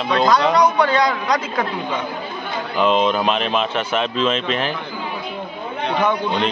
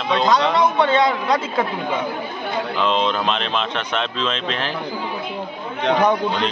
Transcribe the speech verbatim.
बैठा ना ऊपर यार, क्या दिक्कत तुमका। और हमारे मास्टर साहब भी वहीं पे हैं।